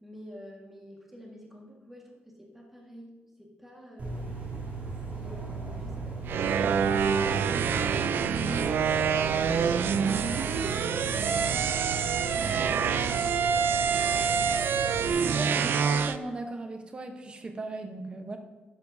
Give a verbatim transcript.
Mais heu, mais écouter de la musique en boucle, ouais, je trouve que c'est pas pareil. C'est pas, heu, c'est, heu, je sais pas. Totalement d'accord avec toi et puis je fais pareil donc heu, voilà.